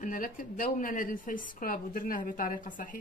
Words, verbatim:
أنا ركب ذوبنا لهذا الفيس سكراب ودرناه بطريقة صحيحة.